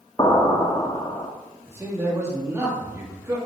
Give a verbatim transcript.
Saying there was nothing you could cook.